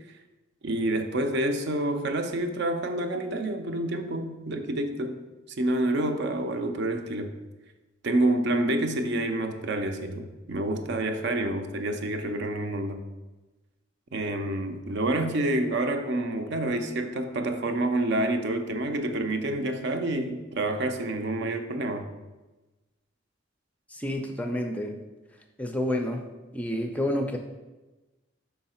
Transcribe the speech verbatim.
Y después de eso, ojalá seguir trabajando acá en Italia por un tiempo de arquitecto, si no en Europa o algo por el estilo. Tengo un plan B que sería irme a Australia, sí. Me gusta viajar y me gustaría seguir recorriendo el mundo. Em, lo bueno es que ahora, como, claro, hay ciertas plataformas online y todo el tema que te permiten viajar y trabajar sin ningún mayor problema. Sí, totalmente. Es lo bueno. Y qué bueno que